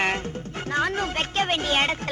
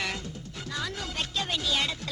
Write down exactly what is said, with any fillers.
நானும் வைக்க வேண்டிய இடத்துல